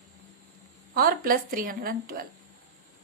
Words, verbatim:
or plus three hundred twelve.